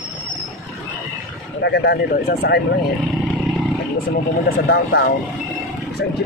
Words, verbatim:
Ang kagandahan dito, isang sakay mo lang eh. Kung gusto mo pumunta sa downtown, isang jeep